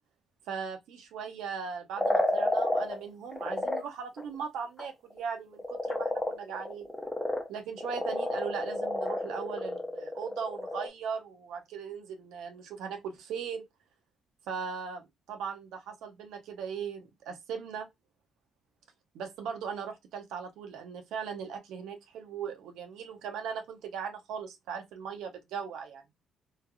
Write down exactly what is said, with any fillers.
ففي شوية بعد ما طلعنا وأنا منهم عايزين نروح على طول المطعم ناكل يعني من كتر ما احنا كنا جعانين، لكن شوية تانيين قالوا لا لازم نروح الأول الأوضة ونغير وبعد كده ننزل ن- نشوف هناكل فين. فطبعا ده حصل بينا كده ايه، اتقسمنا. بس برضو انا رحت كلت على طول لان فعلا الاكل هناك حلو وجميل، وكمان انا كنت جعانه خالص، انت عارف الميه بتجوع يعني.